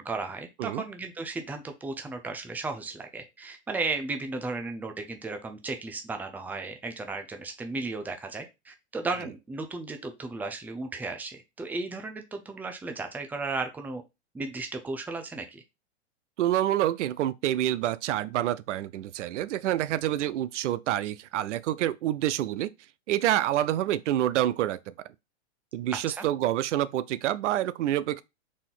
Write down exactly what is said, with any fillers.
করা হয়, হুম। তখন কিন্তু সিদ্ধান্ত পৌঁছানোটা আসলে সহজ লাগে। মানে বিভিন্ন ধরনের নোটে কিন্তু এরকম চেকলিস্ট বানানো হয়। একজন আরেকজনের সাথে মিলিয়েও দেখা যায়। তো জি। ধরেন নতুন যে তথ্যগুলো আসলে উঠে আসে, তো এই ধরনের তথ্যগুলো আসলে যাচাই করার আর কোনো নির্দিষ্ট কৌশল আছে নাকি? তুলনামূলক এরকম টেবিল বা চার্ট বানাতে পারেন কিন্তু চাইলে, যেখানে দেখা যাবে যে উৎস, তারিখ আর লেখকের উদ্দেশ্যগুলি এটা আলাদাভাবে একটু নোট ডাউন করে রাখতে পারেন। তো আচ্ছা। বিশ্বস্ত গবেষণা পত্রিকা বা এরকম নিরপেক্ষ